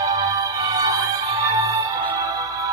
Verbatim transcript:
(no speech)